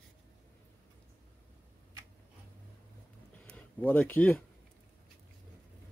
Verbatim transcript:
Bora aqui.